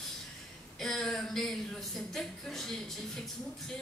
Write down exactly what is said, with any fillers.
Euh, mais le fait est que j'ai effectivement créé